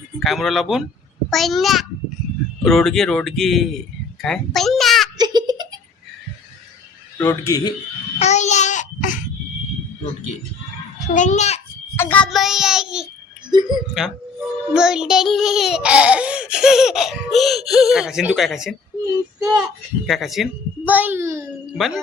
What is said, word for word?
काय म्हणू लागून रोडगे रोडगे काय रोडगे रोडगे काय खाशीन तू काय खाशीन काय खाशीन बन बन